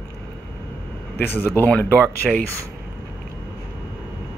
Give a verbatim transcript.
This is a glow-in-the-dark chase.